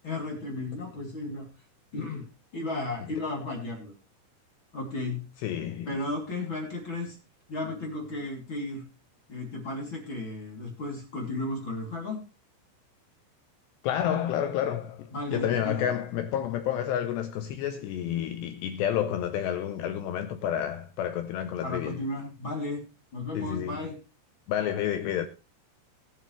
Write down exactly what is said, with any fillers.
R T M, no, pues iba, iba, iba bañando. Ok. Sí. Pero, ok, Ismael, ¿qué crees? Ya me tengo que, que ir. Eh, ¿Te parece que después continuemos con el juego? Claro, claro, claro. Vale, yo también acá me pongo, me pongo a hacer algunas cosillas y, y, y te hablo cuando tenga algún, algún momento para, para continuar con la para trivia. Continuar. Vale, nos vemos, sí, sí, sí. Bye. Vale, cuídate.